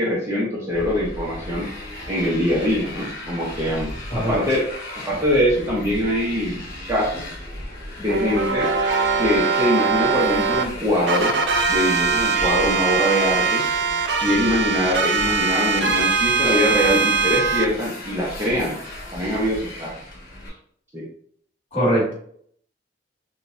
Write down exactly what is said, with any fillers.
reciben tu cerebro de información en el día a día, ¿no? Como que um, aparte, aparte de eso también hay casos de gente que se imagina, por ejemplo, un cuadro, de dibujo, un cuadro, una obra de arte, y es imaginar, es imaginar una existe la vida real y se despiertan y la crean. También ha habido esos casos. Sí. Correcto.